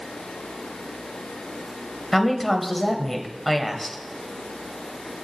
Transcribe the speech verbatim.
How many times does that make? I asked.